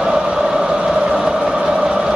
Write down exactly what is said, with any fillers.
(no speech)